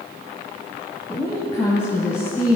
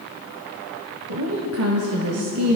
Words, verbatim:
When it comes to the skin,